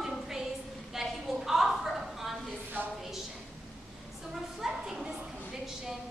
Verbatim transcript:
and praise that he will offer upon his salvation. So reflecting this conviction